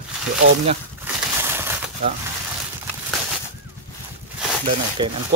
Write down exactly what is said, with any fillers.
thì ôm nhá. Đó. Đây này kèn ăn